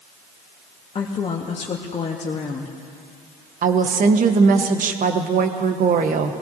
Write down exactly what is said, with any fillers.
I flung a swift glance around. I will send you the message by the boy Gregorio.